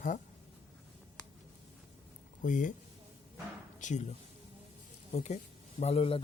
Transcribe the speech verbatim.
দফা হয়েছিল। ওকে, ভালো লাগলো।